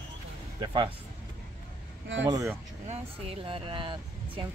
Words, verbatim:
de F A S. ¿Cómo no, lo vio? No, sí, la verdad.